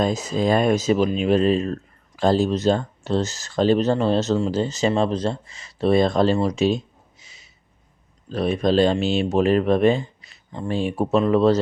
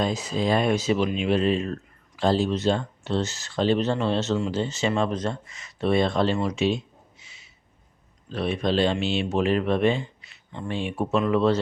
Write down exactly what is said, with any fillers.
গাইছ এয়াই হৈছে বন্নিবাৰীৰ কালী পূজা। তো কালী পূজা নহয় আচলতে শ্যামা পূজা। তো এয়া কালী মূৰ্তি। তো এইফালে আমি বলিৰ বাবে আমি কুপন ল'ব